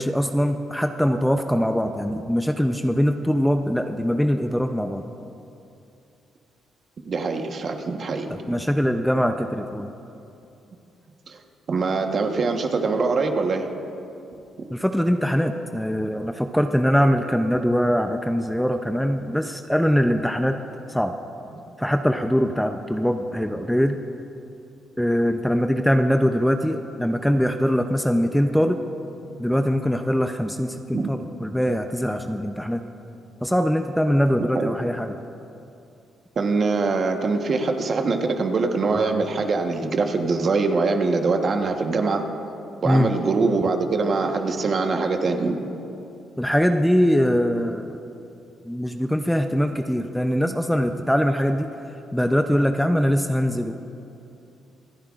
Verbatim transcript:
اصلا حتى متوافقه مع بعض، يعني المشاكل مش ما بين الطلاب، لا دي ما بين الادارات مع بعض. دي حقيقي فعلا، دي حقيقي. مشاكل الجامعه كترت قوي. اما تعمل فيها انشطه تعملوها قريب ولا ايه؟ الفتره دي امتحانات، آه، انا فكرت ان انا اعمل كام ندوه على كام زياره كمان، بس قالوا ان الامتحانات صعب، فحتى الحضور بتاع الطلاب هيبقى قليل. آه، انت لما تيجي تعمل ندوه دلوقتي، لما كان بيحضر لك مثلا مئتين طالب، دلوقتي ممكن يحضر لك خمسين ستين طالب والباقي يعتذر عشان الامتحانات، فصعب ان انت تعمل ندوه دلوقتي او اي حاجه. كان كان في حد صاحبنا كده كان بيقول لك ان هو يعمل حاجه عن الجرافيك ديزاين ويعمل ندوات عنها في الجامعه، وعمل امم جروب وبعد كده ما حد سمع عنها حاجه تاني. الحاجات دي آه، مش بيكون فيها اهتمام كتير، لان الناس اصلا اللي بتتعلم الحاجات دي بقى دلوقتي يقول لك يا عم انا لسه هنزل.